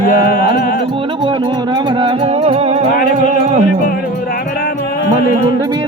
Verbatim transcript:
పోను రామ రామో మన గుండు మీద